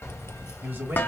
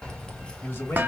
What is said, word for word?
He was a win.